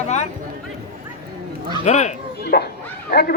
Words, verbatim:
ধরে